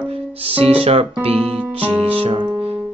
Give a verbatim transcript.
C sharp, B, G sharp,